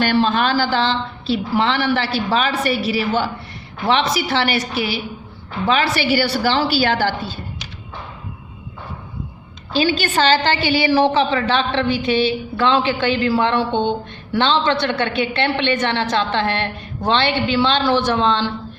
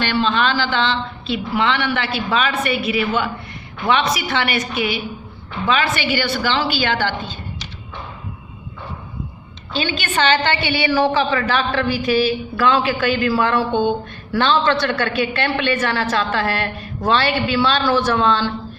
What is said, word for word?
में महानदा की महानंदा की बाढ़ से घिरे वा, वापसी थाने के बाढ़ से घिरे उस गांव की याद आती है। इनकी सहायता के लिए नौका पर डॉक्टर भी थे। गांव के कई बीमारों को नाव पर चढ़ करके कैंप ले जाना चाहता है। वहाँ एक बीमार नौजवान